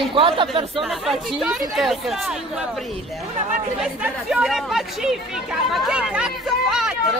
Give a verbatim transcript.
cinquanta persone pacifiche il cinque aprile. Una manifestazione pacifica, ma che cazzo fate?